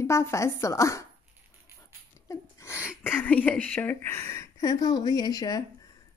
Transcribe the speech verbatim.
你爸烦死了，看他眼神儿，看他胖虎的眼神儿。